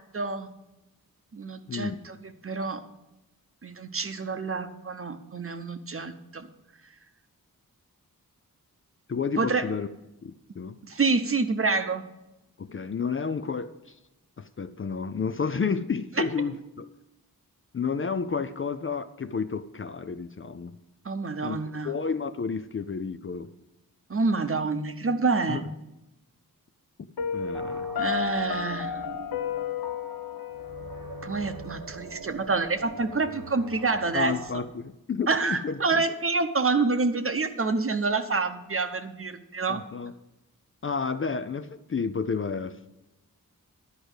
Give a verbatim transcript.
Un Mh. oggetto che però viene ucciso dall'acqua, no, non è un oggetto. Se vuoi ti posso Potre... dare un indizio. Sì, sì, ti prego. Ok, non è un qual... Aspetta, no, non so se l'indizio è giusto. Non è un qualcosa che puoi toccare, diciamo. Oh Anzi, Madonna, puoi, ma tu rischi e pericolo. oh Madonna, che roba è? Eh, Eh, poi, ma tu rischi, Madonna, l'hai fatta ancora più complicata no, adesso. infatti. Non è che io sto facendo complicato, io stavo dicendo la sabbia per dirti, no? Ah, beh, in effetti poteva essere.